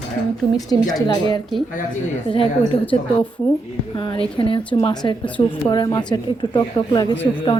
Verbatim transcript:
একটু মিষ্টি মিষ্টি লাগে আর কি। যাই হোক ওইটা হচ্ছে তোফু, আর এখানে হচ্ছে মাছের একটা স্যুপ করা, মাছের একটু টক টক লাগে, স্যুপটা